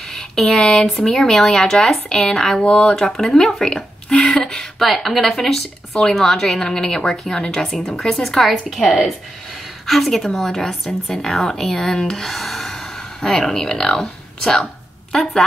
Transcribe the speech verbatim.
and send me your mailing address and I will drop one in the mail for you. But I'm gonna finish folding the laundry and then I'm gonna get working on addressing some Christmas cards because I have to get them all addressed and sent out and I don't even know. So that's that.